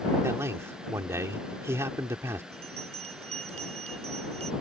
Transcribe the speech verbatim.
At length, one day, he happened to pass